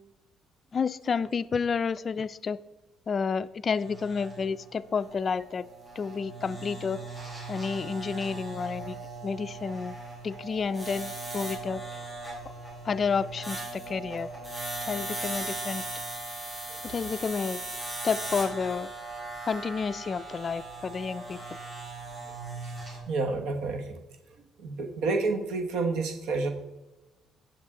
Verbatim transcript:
As some people are also just uh, uh, it has become a very step of the life that to be complete uh, any engineering or any medicine degree and then go with the other options of the career. It has become a different. It has become a step for the continuity of the life for the young people. Yeah, definitely. B- breaking free from this pressure